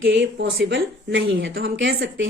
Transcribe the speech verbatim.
के पॉसिबल नहीं है। तो हम कह सकते हैं